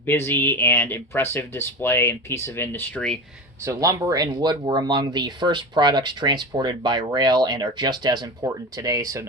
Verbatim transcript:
busy and impressive display and piece of industry. So lumber and wood were among the first products transported by rail and are just as important today. So